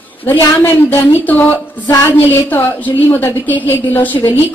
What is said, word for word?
Verjamem, da ni to zadnje leto, želimo, da bi teh let bilo še veliko.